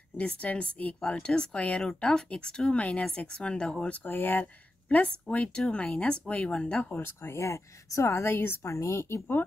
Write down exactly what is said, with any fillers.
distance equal to square root of x two minus x one the whole square plus y two minus y one the whole square. So, அதை use பண்ணி இப்போ